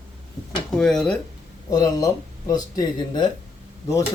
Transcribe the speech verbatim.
cook wear ഒരെണ്ണം, പ്രസ്റ്റീജിൻ്റെ ദോശ